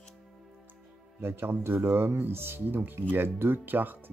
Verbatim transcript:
La carte de l'homme ici, donc il y a deux cartes